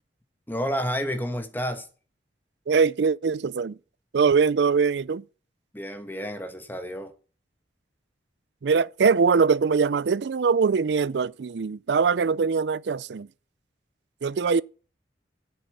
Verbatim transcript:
Hola Jaime, ¿cómo estás? Hey, Christopher, todo bien, todo bien, ¿y tú? Bien, bien, gracias a Dios. Mira, qué bueno que tú me llamaste. Yo tenía un aburrimiento aquí, estaba que no tenía nada que hacer. Yo te iba a llamar